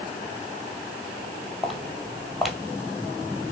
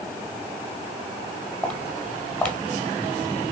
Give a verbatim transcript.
(no speech)